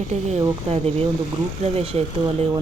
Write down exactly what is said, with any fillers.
ಪೇಟೆಗೆ ಹೋಗ್ತಾ ಇದ್ದೀವಿ. ಒಂದು ಗೃಹ ಪ್ರವೇಶ ಇತ್ತು. ಅಲ್ಲಿ